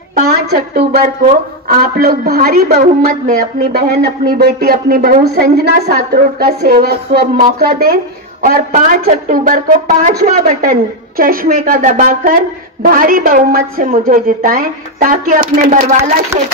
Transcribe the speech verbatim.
पाँच अक्टूबर को आप लोग भारी बहुमत में अपनी बहन, अपनी बेटी, अपनी बहू संजना सातरोड का सेवक मौका दें और पाँच अक्टूबर को पांचवा बटन चश्मे का दबाकर भारी बहुमत से मुझे जिताएं ताकि अपने बरवाला क्षेत्र